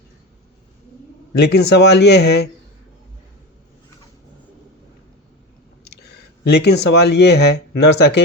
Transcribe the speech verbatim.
लेकिन सवाल यह है लेकिन सवाल ये है नर्स अकेले